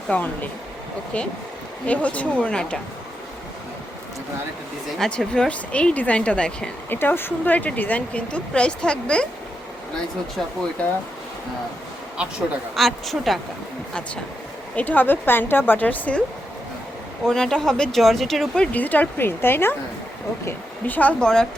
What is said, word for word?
Only. ওকে, এই হচ্ছে ওড়নাটা। আচ্ছা ভিউয়ার্স, এই ডিজাইনটা দেখেন, এটাও সুন্দর একটা ডিজাইন, কিন্তু প্রাইস থাকবে, প্রাইস হচ্ছে আপু এটা আটশো টাকা। আটশো টাকা। আচ্ছা, এটা হবে প্যান্টটা বাটার সিল্ক, ওড়নাটা হবে জর্জেটের উপর ডিজিটাল প্রিন্ট, তাই না? ওকে, বিশাল বড় একটা